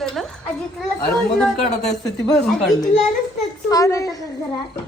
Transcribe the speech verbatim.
मधून काढत असते ती भरून काढली.